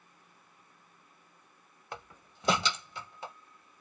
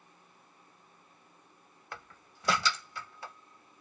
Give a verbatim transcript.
(no speech)